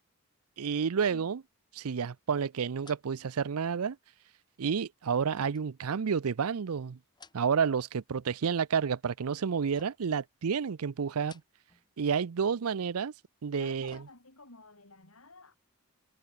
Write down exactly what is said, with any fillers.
Y luego, si ya ponle que nunca pudiste hacer nada y ahora hay un cambio de bando. Ahora los que protegían la carga para que no se moviera, la tienen que empujar. Y hay dos maneras ¿Pero esto de... pasa así como de la nada?